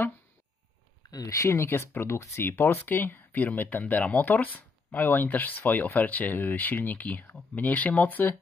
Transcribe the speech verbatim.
Silnik jest produkcji polskiej, firmy Tendera Motors. Mają oni też w swojej ofercie silniki mniejszej mocy,